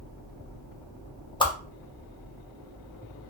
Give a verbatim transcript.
(no speech)